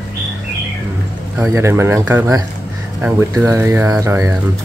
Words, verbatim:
Thôi gia đình mình ăn cơm ha, ăn buổi trưa rồi